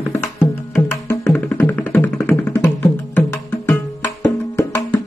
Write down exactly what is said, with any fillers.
(no speech)